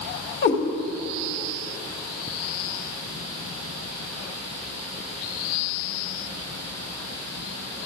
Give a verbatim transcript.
(no speech)